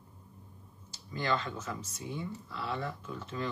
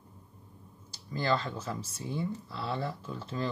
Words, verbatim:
مية واحد وخمسين على تلتمية